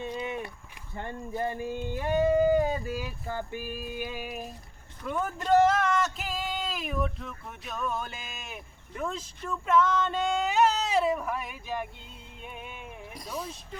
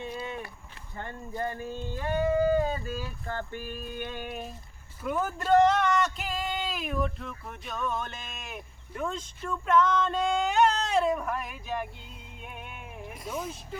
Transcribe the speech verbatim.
झंझनिए देख कापिए क्रुद्र आँखि उठुक জ্বলে দুষ্টু প্রাণের ভয় জাগিয়ে দুষ্টু